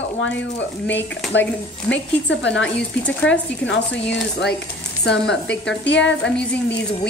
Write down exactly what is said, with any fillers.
Want to make like make pizza but not use pizza crust, you can also use like some big tortillas. I'm using these wheat